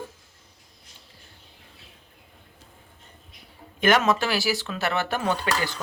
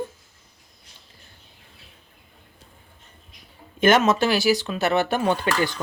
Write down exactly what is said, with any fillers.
ఇలా మొత్తం వేసేసుకున్న తర్వాత మూత పెట్టేసుకోండి.